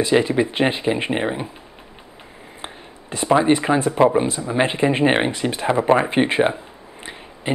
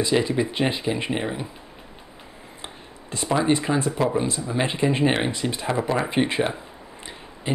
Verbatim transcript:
associated with genetic engineering. Despite these kinds of problems, mimetic engineering seems to have a bright future.